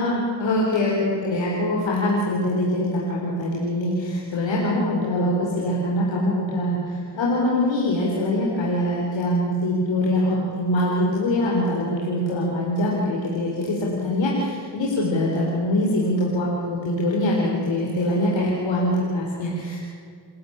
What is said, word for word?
Oke oke oke, aku paham sih dari cerita kamu tadi ini. Sebenarnya kamu udah bagus sih ya, karena kamu udah, eee, memenuhi ya istilahnya kayak jam tidur yang optimal itu ya antara tujuh delapan jam kayak gitu ya. Jadi sebenarnya ini sudah terpenuhi sih untuk waktu tidurnya kan gitu ya, istilahnya kayak kuantitasnya.